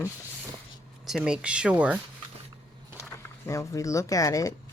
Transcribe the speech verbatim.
to make sure. Now if we look at it,